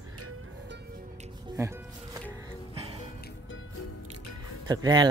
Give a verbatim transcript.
Thực ra là